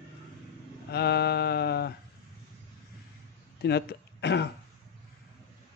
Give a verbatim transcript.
uh, tinat